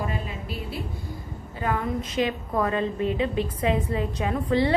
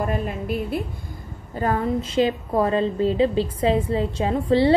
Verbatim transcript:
Coral అండి, ఇది round shape coral bead big size లో ఇచ్చాను. ఫుల్